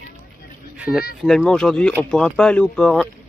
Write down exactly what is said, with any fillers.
Finalement aujourd'hui on pourra pas aller au port.